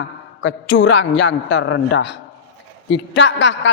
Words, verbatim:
ke jurang yang terendah. Tidakkah